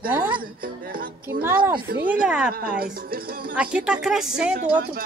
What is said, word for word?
É? Que maravilha, rapaz. Aqui tá crescendo outro